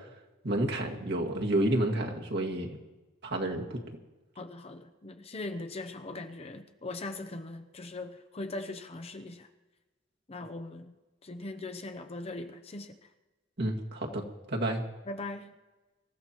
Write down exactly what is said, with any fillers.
门槛有有一定门槛，所以爬的人不多。好的，好的，那谢谢你的介绍，我感觉我下次可能就是会再去尝试一下。那我们今天就先聊到这里吧，谢谢，嗯，好的，拜拜。拜拜。